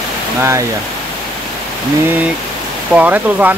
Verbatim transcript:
Nah ya, ini Polres tulisan